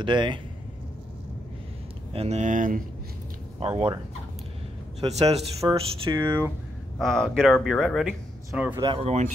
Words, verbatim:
a day, and then our water. So it says first to uh, get our burette ready. So in order for that, we're going to